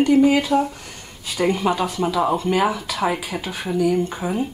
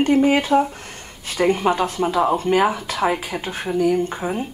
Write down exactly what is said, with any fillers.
Zentimeter. Ich denke mal, dass man da auch mehr Teig hätte für nehmen können.